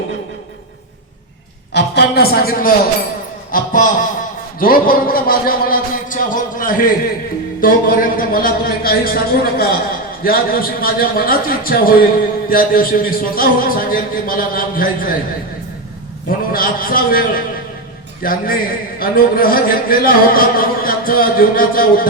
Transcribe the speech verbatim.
आप्पांना सांगितलं, आप्पा जोपर्यंत माझ्या मनाची इच्छा होत नाही तोपर्यंत मला तुम्ही काही सांगू नका. ज्या दिवशी माझ्या मनाची इच्छा होईल त्या दिवशी मी स्वतःहून सांगेन की मला नाम घ्यायचं आहे. म्हणून आजचा वेळ त्यांनी अनुग्रह घेतलेला होता, म्हणून त्यांचा जीवनाचा उद्धार